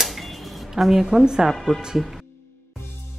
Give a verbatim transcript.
আমি এখন সার্ভ করছি।